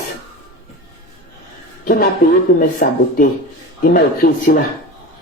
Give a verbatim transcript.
qui m'a payé pour me saboter. Il m'a écrit ici là.